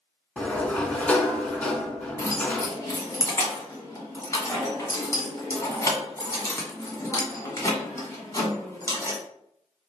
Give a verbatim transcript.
(no speech)